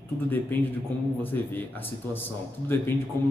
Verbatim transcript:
Tudo depende de como você vê a situação, tudo depende de como